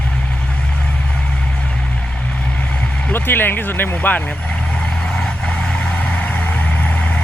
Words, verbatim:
รถที่แรงที่สุดในหมู่บ้านครับ